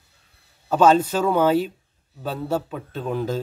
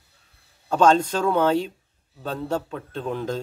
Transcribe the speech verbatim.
അപ്പോൾ അൾസറുമായി ബന്ധപ്പെട്ടുകൊണ്ട്